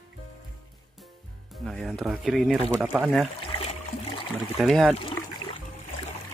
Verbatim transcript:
Nah, yang terakhir ini robot apaan ya? Mari kita lihat.